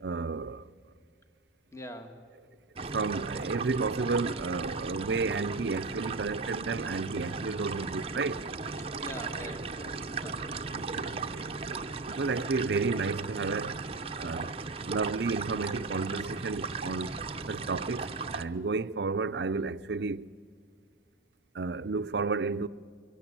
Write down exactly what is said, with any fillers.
uh, Yeah. from every possible uh, way, and he actually corrected them, and he actually told the truth, right? Yeah, right. It was actually very nice to have a uh, lovely, informative conversation on such topics. And going forward, I will actually uh, look forward into